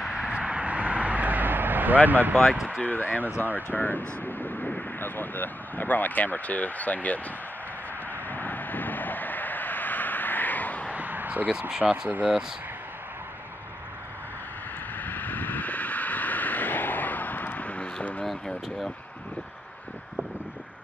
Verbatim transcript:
Riding my bike to do the Amazon returns. I was wanting to, I brought my camera too, so I can get so I get some shots of this. Zoom in here too.